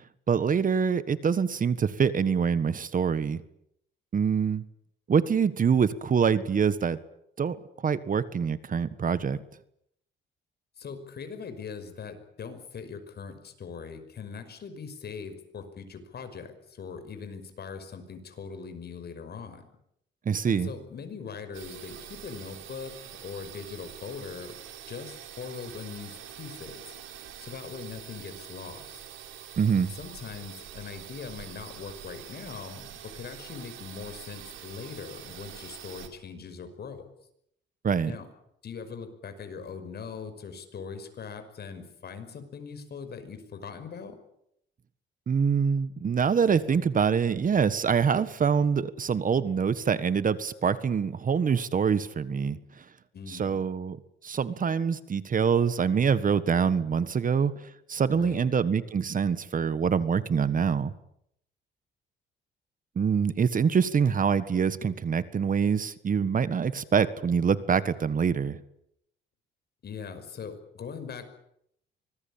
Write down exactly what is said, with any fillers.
but later it doesn't seem to fit anywhere in my story. Mm, what do you do with cool ideas that don't quite work in your current project? So, creative ideas that don't fit your current story can actually be saved for future projects or even inspire something totally new later on. I see. So, many writers they keep a notebook or a digital folder just for those unused pieces. So that way nothing gets lost. And Hmm. sometimes an idea might not work right now, but could actually make more sense later once your story changes or grows. Right. Now, do you ever look back at your old notes or story scraps and find something useful that you'd forgotten about? Mm, now that I think about it, yes, I have found some old notes that ended up sparking whole new stories for me. Mm. So sometimes details I may have wrote down months ago suddenly Right. end up making sense for what I'm working on now. Mm, it's interesting how ideas can connect in ways you might not expect when you look back at them later. Yeah. So going back